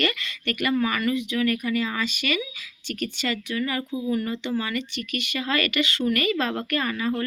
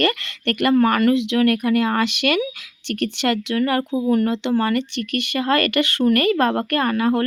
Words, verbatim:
দেখলাম মানুষজন এখানে আসেন চিকিৎসার জন্য আর খুব উন্নত মানের চিকিৎসা হয় এটা শুনেই বাবাকে আনা হলো।